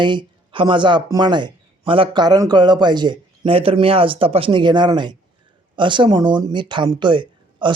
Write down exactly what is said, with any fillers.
नाही, हा माझा अपमान आहे, मला कारण कळलं पाहिजे, नाहीतर मी आज तपासणी घेणार नाही, असं म्हणून मी थांबतोय